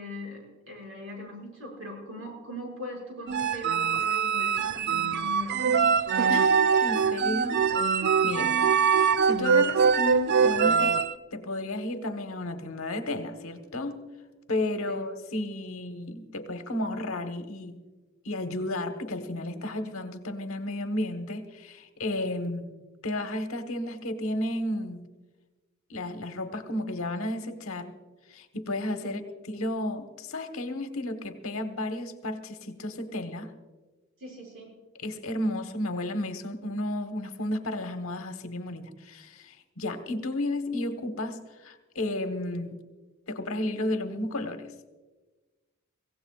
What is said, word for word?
eh, eh, la idea que me has dicho, pero ¿cómo, cómo puedes tú conseguir a lo mejor los móviles que están funcionando y otros no? ¿En serio? Mira, si tú agarras normalmente te podrías ir también a una tienda de tela, ¿cierto? Pero si te puedes como ahorrar y, y- y ayudar, porque al final estás ayudando también al medio ambiente, eh, te vas a estas tiendas que tienen la- las ropas como que ya van a desechar y puedes hacer estilo, tú sabes que hay un estilo que pega varios parchecitos de tela. Sí, sí, sí. Es hermoso, mi abuela me hizo unos, unas fundas para las almohadas así bien bonitas. Ya, y tú vienes y ocupas, em, te compras el hilo de los mismos colores.